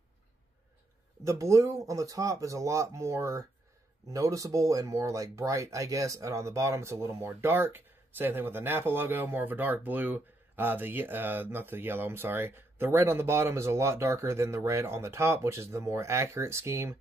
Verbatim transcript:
The blue on the top is a lot more noticeable and more like bright, I guess, and on the bottom it's a little more dark. Same thing with the Napa logo, more of a dark blue. Uh, the uh, not the yellow, I'm sorry. The red on the bottom is a lot darker than the red on the top, which is the more accurate scheme.